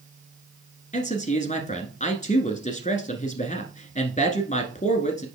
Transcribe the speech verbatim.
And since he is my friend, I too was distressed on his behalf, and badgered my poor wits